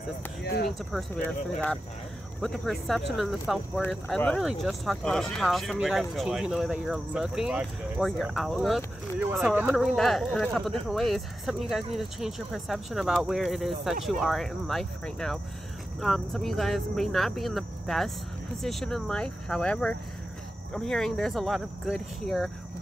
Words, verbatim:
needing to persevere through that. With the perception and the self-worth, I literally just talked about how some of you guys are changing the way that you're looking or your outlook. So I'm going to read that in a couple different ways. Some of you guys need to change your perception about where it is that you are in life right now. Um, some of you guys may not be in the best position in life. However, I'm hearing there's a lot of good here